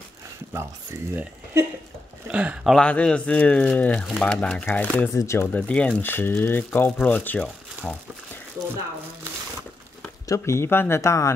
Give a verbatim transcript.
老师哎，好啦，这个是我把它打开，这个是九的电池 ，GoPro 九，好，多大？就比一般的大。